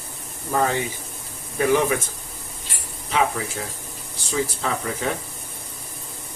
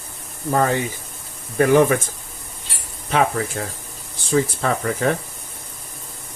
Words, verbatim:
my beloved paprika, sweet paprika.